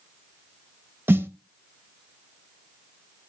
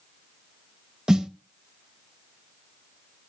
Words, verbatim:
(no speech)